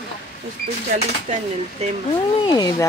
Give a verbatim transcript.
especialista en el tema. Mira.